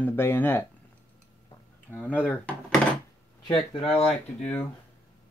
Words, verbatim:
the bayonet. Now another check that I like to do